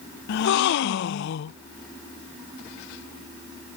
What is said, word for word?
(no speech)